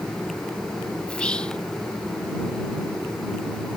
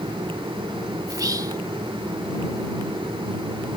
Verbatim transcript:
V